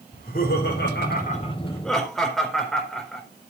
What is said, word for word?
(no speech)